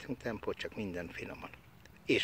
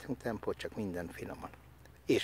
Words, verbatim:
tettünk tempót, csak minden finoman. És